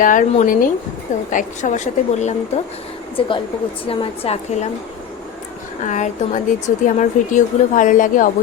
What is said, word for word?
আর মনে নেই তো, সবার সাথে বললাম তো যে গল্প করছিলাম আর চা খেলাম। আর তোমাদের যদি আমার ভিডিওগুলো ভালো লাগে অবশ্যই